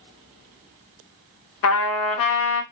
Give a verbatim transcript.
(no speech)